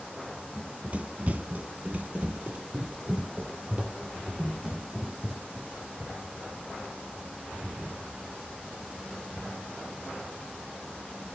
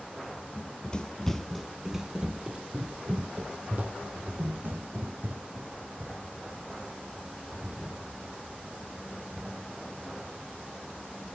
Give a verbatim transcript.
(no speech)